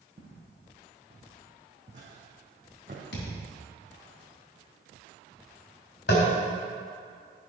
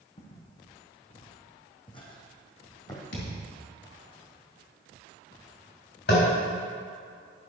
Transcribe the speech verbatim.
(no speech)